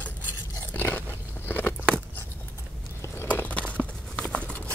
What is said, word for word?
(no speech)